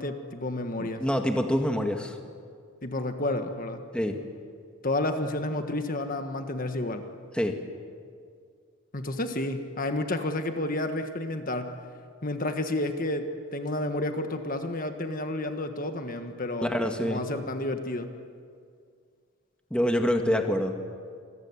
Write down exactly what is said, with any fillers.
tipo memorias. No, tipo tus memorias. Tipo recuerdos, ¿verdad? Sí. Todas las funciones motrices van a mantenerse igual. Sí. Entonces sí, hay muchas cosas que podría reexperimentar. Mientras que si es que tengo una memoria a corto plazo, me voy a terminar olvidando de todo también. Pero claro, sí. No va a ser tan divertido. Yo, yo creo que estoy de acuerdo.